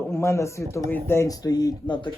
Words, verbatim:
У мене світовий день стоїть на такій